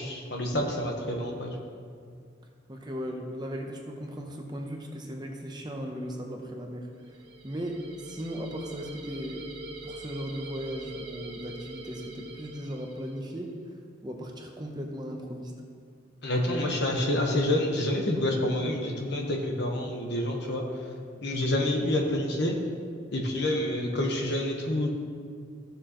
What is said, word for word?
Enfin, lui, ça, ça m'attirait vraiment pas, tu vois. Ok, ouais, la vérité, je peux comprendre ce point de vue parce que c'est vrai que c'est chiant le sable après la mer. Mais sinon, à part ça, est-ce que t'es, pour ce genre de voyage ou d'activité, est-ce que t'es plus du genre à planifier ou à partir complètement à l'improviste? Honnêtement, moi, je suis assez, assez jeune. J'ai jamais fait de voyage pour moi-même. J'ai tout le temps été avec mes parents ou des gens, tu vois. Donc, j'ai jamais eu à planifier. Et puis même, euh, comme je suis jeune et tout,